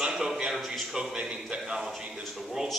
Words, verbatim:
SunCoke Energy's coke-making technology is the world's